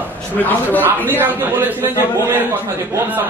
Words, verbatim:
আপনি কালকে বলেছিলেন যে বোমের কথা, যে বোম